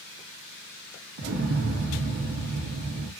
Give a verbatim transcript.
(no speech)